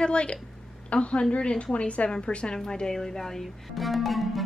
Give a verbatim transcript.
I had like one hundred twenty-seven percent of my daily value.